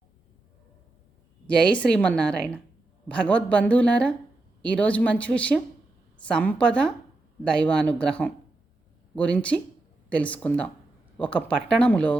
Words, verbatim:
జై శ్రీమన్నారాయణ. భగవద్బంధువులారా, ఈరోజు మంచి విషయం సంపద దైవానుగ్రహం గురించి తెలుసుకుందాం. ఒక పట్టణములో